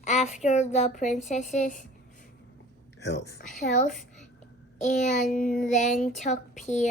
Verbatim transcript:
after the princess's health. health and then took Peter